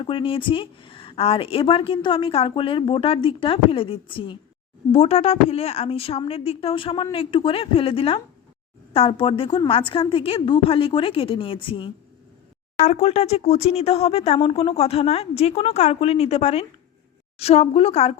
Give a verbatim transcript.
করে নিয়েছি। আর এবার কিন্তু আমি কারকোলের বোটার দিকটা ফেলে দিচ্ছি। বোটাটা ফেলে আমি সামনের দিকটাও সামান্য একটু করে ফেলে দিলাম। তারপর দেখুন মাঝখান থেকে দু ফালি করে কেটে নিয়েছি। কারকোলটা যে কচি নিতে হবে তেমন কোনো কথা নয়, যে কোনো কারকোলে নিতে পারেন। সবগুলো কারকোল